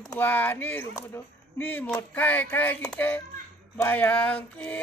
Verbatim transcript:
Wah, ni rupudo, ni mot kai kai kita bayang ki.